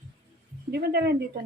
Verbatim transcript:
Di ba dala dito